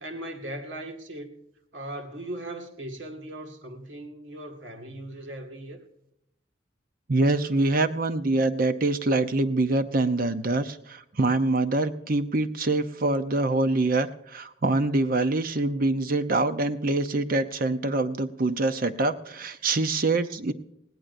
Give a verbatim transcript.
And my dad likes it. Uh, do you have special day or something your family uses every year? Yes, we have one diya that is slightly bigger than the others. My mother keep it safe for the whole year. On Diwali, she brings it out and places it at center of the puja setup. She says it.